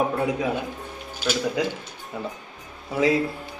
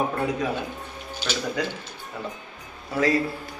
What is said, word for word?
പപ്പടം എടുക്കുകയാണ്. എടുത്തിട്ട് വേണ്ട നമ്മൾ ഈ